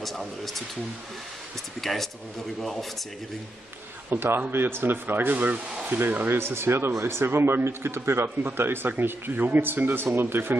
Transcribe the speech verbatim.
was anderes zu tun, ist die Begeisterung darüber oft sehr gering. Und da habe ich jetzt eine Frage, weil viele Jahre ist es her, da war ich selber mal Mitglied der Piratenpartei. Ich sage nicht Jugendsünde, sondern definitiv